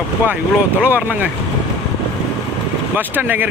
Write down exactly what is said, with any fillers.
அப்பா இவ்வளோ தொலை வரணுங்க. பஸ் ஸ்டாண்ட் எங்கே